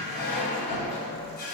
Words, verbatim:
(no speech)